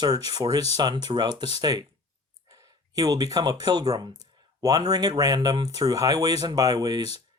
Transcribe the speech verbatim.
search for his son throughout the state. He will become a pilgrim, wandering at random through highways and byways,